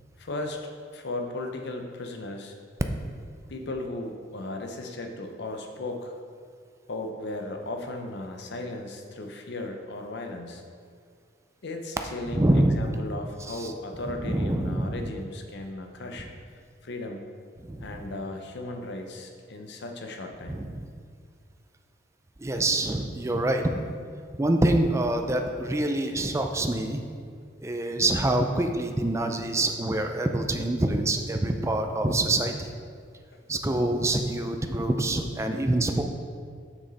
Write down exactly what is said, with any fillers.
First, for political prisoners, people who uh, resisted to or spoke or were often uh, silenced through fear or violence. It's chilling example of how authoritarian uh, regimes can uh, crush freedom and uh, human rights in such a short time. Yes, you're right. One thing uh, that really shocks me is how quickly the Nazis were able to influence every part of society schools, youth groups, and even sport.